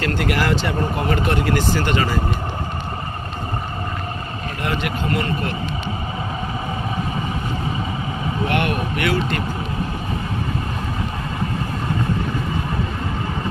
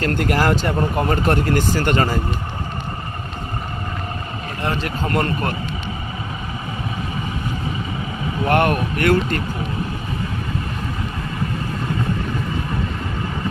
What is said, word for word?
केमती गाँ अच्छे आप कमेंट करके निश्चिंत जनाइबे। एटा हूँ खमन कोल। Wow beautiful.